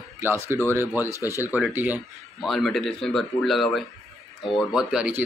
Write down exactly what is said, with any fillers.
glass की door है, बहुत स्पेशल क्वालिटी है, माल मटेरियल इसमें भरपूर लगा हुआ है और बहुत प्यारी चीज़